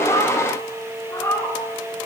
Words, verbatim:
(no speech)